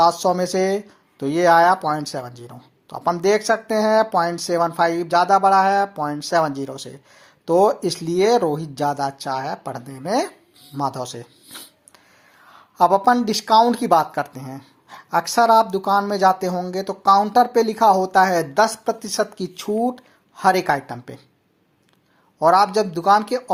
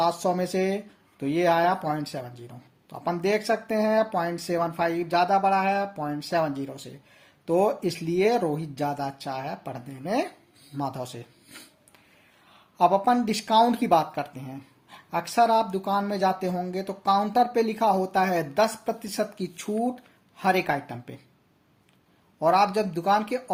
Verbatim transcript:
सात सौ में से, तो ये आया पॉइंट सेवन जीरो। तो अपन देख सकते हैं पॉइंट सेवन फाइव ज़्यादा बड़ा है पॉइंट सेवन जीरो से, तो इसलिए रोहित ज़्यादा अच्छा है पढ़ने में माधव से। अब अपन डिस्काउंट की बात करते हैं। अक्सर आप दुकान में जाते होंगे तो काउंटर पे लिखा होता है दस प्रतिशत की छूट हर एक आइटम पे, और आप जब दुकान के